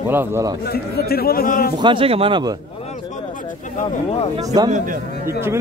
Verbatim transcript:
Bo'lamiz, bo'lamiz. Telefonda bu qanchaga mana bu? Sizdan ikki